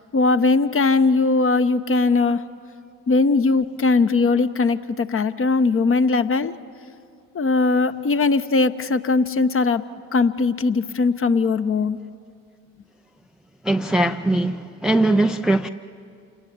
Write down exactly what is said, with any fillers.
Wha- when can you uh, you can uh, when you can really connect with the character on human level, uh, even if the circumstances are uh, completely different from your own. Exactly. And the description